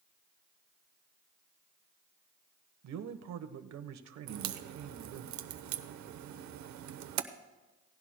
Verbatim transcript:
The only part of Montgomery's training which came with